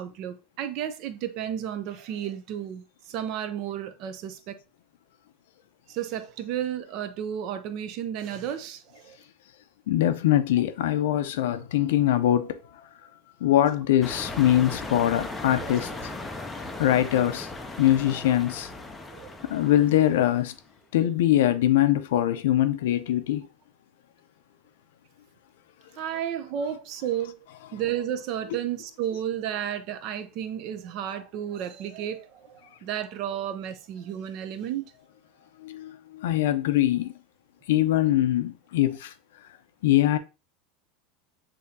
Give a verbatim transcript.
Outlook. I guess it depends on the field too. Some are more uh, suspect susceptible uh, to automation than others. Definitely, I was uh, thinking about what this means for artists, writers, musicians. Uh, will there uh, still be a demand for human creativity? I hope so. There is a certain soul that I think is hard to replicate, that raw, messy human element. I agree. Even if A I